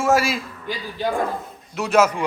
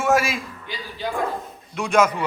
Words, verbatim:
ਸੂਆ ਜੀ ਇਹ ਦੂਜਾ ਭਾਜੀ ਦੂਜਾ ਸੂਆ